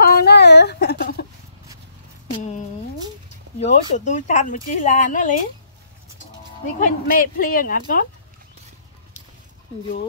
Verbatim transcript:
con đó. Vô chỗ tôi chặt một chi là nó lấy đi khuyên mẹ phê ngặt con. Vô